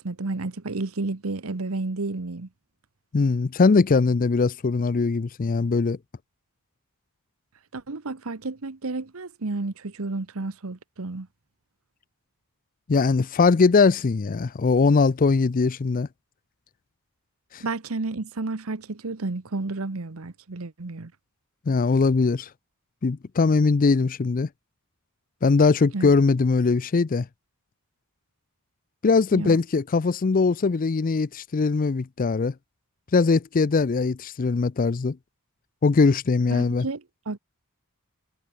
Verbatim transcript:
etmedim. Hani acaba ilgili bir ebeveyn değil miyim? Hmm, sen de kendinde biraz sorun arıyor gibisin yani böyle. Evet, ama bak fark etmek gerekmez mi yani çocuğunun trans olduğunu? Yani fark edersin ya o on altı on yedi yaşında. Belki hani insanlar fark ediyor da hani konduramıyor belki bilemiyorum. Ya olabilir. Bir, tam emin değilim şimdi. Ben daha çok Evet görmedim öyle bir şey de. Biraz da ya. belki kafasında olsa bile yine yetiştirilme miktarı. Biraz etki eder ya yetiştirilme tarzı. O görüşteyim yani ben. Belki bak